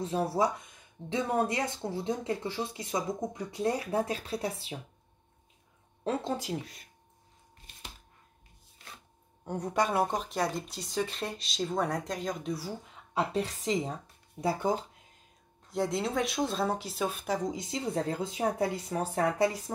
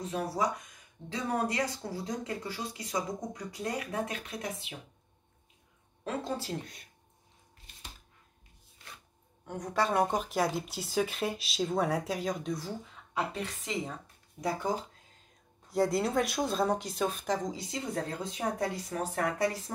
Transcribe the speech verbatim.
vous envoie, demandez à ce qu'on vous donne quelque chose qui soit beaucoup plus clair d'interprétation. On continue. On vous parle encore qu'il y a des petits secrets chez vous, à l'intérieur de vous, à percer, hein, d'accord? Il y a des nouvelles choses vraiment qui s'offrent à vous. Ici, vous avez reçu un talisman. C'est un talisman